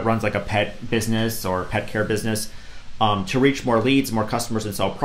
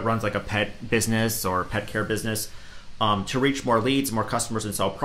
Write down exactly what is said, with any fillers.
runs like a pet business or pet care business um, to reach more leads, more customers, and sell products.